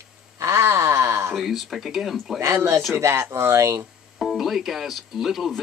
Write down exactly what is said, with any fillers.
Ah. Please pick again, player. That must two. be that line. Blake asks Little